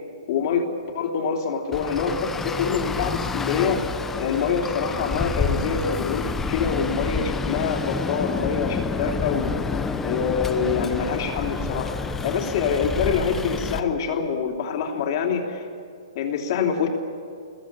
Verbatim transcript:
وميه برضه مرسى مطروح اللي هو الفتح ده كله من بعد اسكندريه. الميه الصراحه عماله تنزل كده والميه شكلها غلطان ميه شفافه ويعني ملهاش حل بصراحه. بس الفرق الوحيد بين الساحل وشرم والبحر الاحمر يعني ان الساحل ما فيهوش